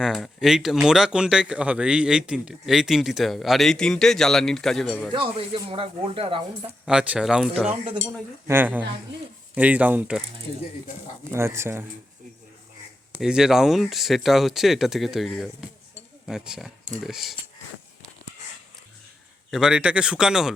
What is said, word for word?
হ্যাঁ, এইটা মোড়া কোনটাই হবে? এই এই তিনটে, এই তিনটিতে হবে। আর এই তিনটে জ্বালানির কাজে ব্যবহার হবে। এই যে মোড়া গোলটা রাউন্ডটা, আচ্ছা রাউন্ডটা, রাউন্ডটা দেখুন এই যে, হ্যাঁ হ্যাঁ এই রাউন্ডটা, আচ্ছা এই যে রাউন্ড সেটা হচ্ছে এটা থেকে তৈরি হবে। আচ্ছা বেশ, এবার এটাকে শুকানো হলো।